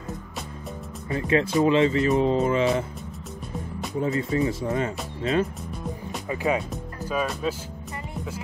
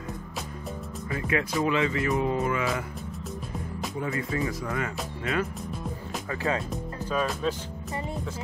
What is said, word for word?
and it gets all over your uh, all over your fingers like that. Yeah. Okay. So let's.